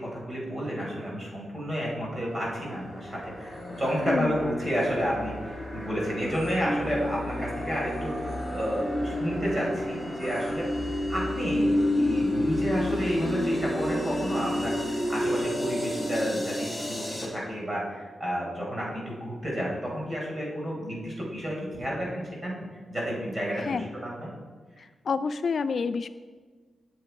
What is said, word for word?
কথাগুলি বললেন আসলে আমি সম্পূর্ণই একমত হয়ে পারছি না আপনার সাথে। চমৎকারভাবে গুছিয়ে আসলে আপনি বলেছেন। এজন্যই আসলে আপনার কাছ থেকে আরেকটু আ শুনতে চাচ্ছি যে আসলে আপনি কি নিজে আসলে এইভাবে চেষ্টা করেন কখনো আপনার আশেপাশের পরিবেশটা যাতে একটু দূষিত থাকে বা আ যখন আপনি একটু ঘুরতে যান তখন কি আসলে কোনো নির্দিষ্ট বিষয় কি খেয়াল রাখেন সেখানে? যাতে জায়গাটা হ্যাঁ, দূষিত না হয়? অবশ্যই আমি এই বিষয়ে